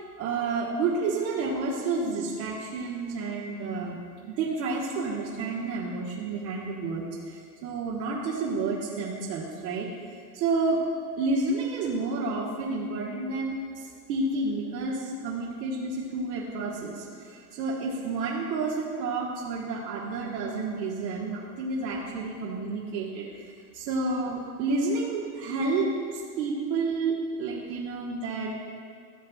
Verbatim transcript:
Uh, good listener avoids those distractions and uh, they tries to understand the emotion behind the words. So not just the words themselves, right? So listening is more often important than speaking because communication is a two-way process. So if one person talks but the other doesn't listen, nothing is actually communicated. So listening helps people, like you know that